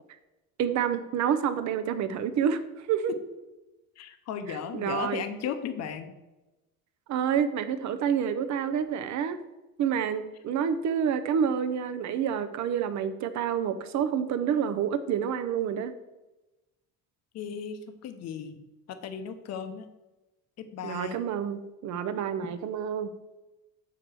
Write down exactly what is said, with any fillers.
Yên tâm, nấu xong tao đem cho mày thử trước. Thôi giỡn, giỡn thì ăn trước đi bạn. Ơi, mày phải thử tay nghề của tao cái đã. Nhưng mà nói chứ cảm ơn nha, nãy giờ coi như là mày cho tao một số thông tin rất là hữu ích về nấu ăn luôn rồi đó. Ghê, không có gì. Thôi tao đi nấu cơm đó. Bye bye. Rồi, cảm ơn. Rồi, bye bye mày, cảm ơn.